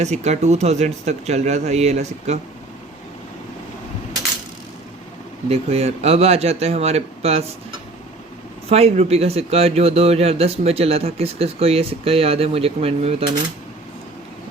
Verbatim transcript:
सिक्का two thousand तक चल रहा था ये वाला सिक्का। देखो यार, अब आ जाता है हमारे पास फाइव रुपये का सिक्का जो दो हज़ार दस में चला था। किस किस को ये सिक्का याद है मुझे कमेंट में बताना।